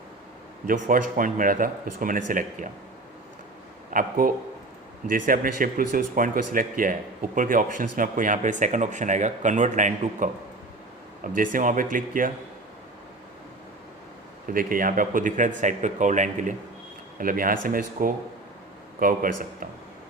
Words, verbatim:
जो first point मेरा था उसको मैंने सिलेक्ट किया। आपको जैसे आपने शिफ्ट टू से उस पॉइंट को सिलेक्ट किया है, ऊपर के ऑप्शंस में आपको यहाँ पे सेकंड ऑप्शन आएगा कन्वर्ट लाइन टू कर्व। अब जैसे वहाँ पे क्लिक किया तो देखिए यहाँ पे आपको दिख रहा है साइड पे कर्व लाइन के लिए, मतलब यहाँ से मैं इसको कर्व कर सकता हूँ।